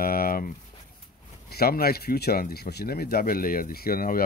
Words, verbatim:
thumbnail future on this machine. Let me double layer this here. Now we